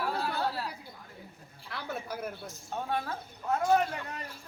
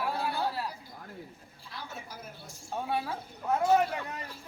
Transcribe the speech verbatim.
ஆம்பளை பாக்குறாரு. அவனா பரவாயில்லைங்க.